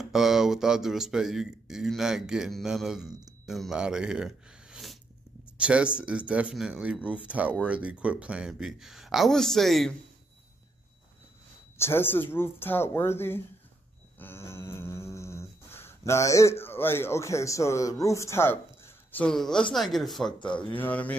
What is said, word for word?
Uh, with all due respect, you you're not getting none of them out of here. Chess is definitely rooftop worthy. Quit playing B. I would say chess is rooftop worthy. Mm, nah, it like okay. So rooftop. So let's not get it fucked up. You know what I mean?